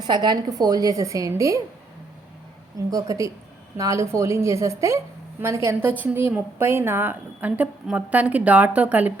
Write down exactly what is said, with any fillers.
సగానికి ఫోల్డ్ చేసేసేయండి. ఇంకొకటి నాలుగు ఫోల్డింగ్ చేసేస్తే మనకి ఎంత వచ్చింది, ముప్పై నాలుగు అంటే మొత్తానికి డాట్తో కలిపి